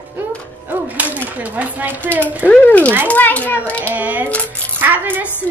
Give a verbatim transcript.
Ooh, ooh, here's my clue. What's my clue? Ooh. My clue is having a